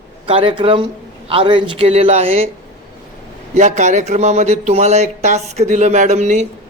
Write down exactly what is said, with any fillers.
कार्यक्रम अरेंज केलेला आहे। या कार्यक्रमामध्ये तुम्हाला एक टास्क दिलं मॅडमनी,